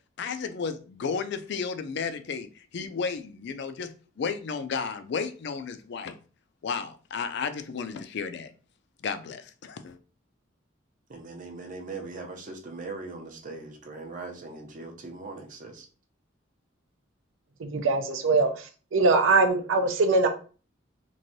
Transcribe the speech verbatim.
Isaac was going to the field to meditate. He waiting, you know, just waiting on God, waiting on his wife. Wow. I, I just wanted to share that. God bless. Amen, amen, amen. We have our sister Mary on the stage, Grand Rising and G O T Morning, sis. To you guys as well. You know, I'm, I was sitting in the